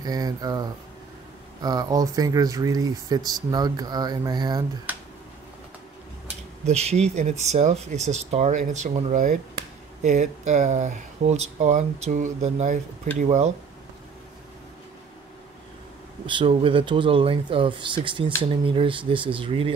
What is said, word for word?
and uh, uh, all fingers really fit snug uh, in my hand. The sheath in itself is a star in its own right. It uh, holds on to the knife pretty well. So with a total length of sixteen centimeters, this is really